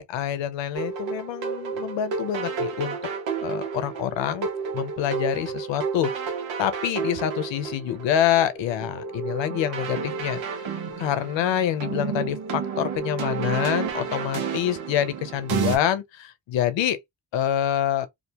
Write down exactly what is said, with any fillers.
A I dan lain-lain itu memang membantu banget nih untuk, eee, orang-orang mempelajari sesuatu. Tapi di satu sisi juga, ya ini lagi yang negatifnya, karena yang dibilang tadi faktor kenyamanan, otomatis jadi kecanduan, jadi, eee